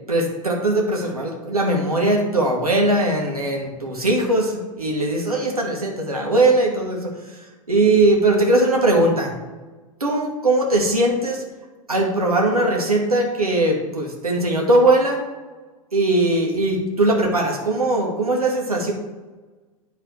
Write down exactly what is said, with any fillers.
Pues, tratas de preservar la memoria de tu abuela en en tus hijos, y le dices: "Oye, esta receta es de la abuela", y todo eso. Y pero te quiero hacer una pregunta, ¿tú cómo te sientes al probar una receta que, pues, te enseñó tu abuela y y tú la preparas? ¿Cómo cómo es la sensación?